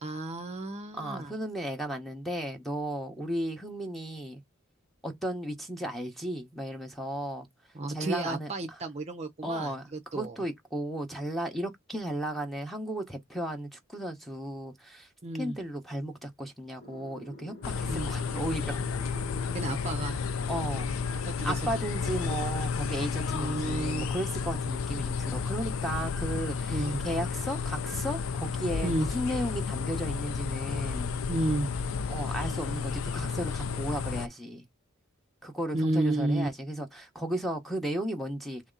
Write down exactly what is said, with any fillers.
어, 아, 손흥민 애가 맞는데, 너, 우리 흥민이 어떤 위치인지 알지? 막 이러면서 어, 잘 뒤에 나가는, 아빠 있다, 뭐 이런 거였구만, 어, 그것도 이것도. 있고, 잘 나, 이렇게 잘 나가는 한국을 대표하는 축구선수 음, 스캔들로 발목 잡고 싶냐고, 이렇게 협박했을 것 같아, 음. 오히려. 근데 아빠가 어, 저쪽에서, 아빠든지 뭐, 거기 에이전트든지 뭐, 음, 그랬을 것 같은 느낌이 좀 들어. 그러니까 그 음, 계약서, 각서, 거기에 음, 무슨 내용이 담겨져 있는지는, 음, 어, 알 수 없는 거지. 그 각서를 갖고 오라 그래야지. 그거를 경찰 조사를 음, 해야지. 그래서 거기서 그 내용이 뭔지,